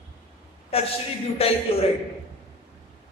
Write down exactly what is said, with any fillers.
tertiary butyl chloride.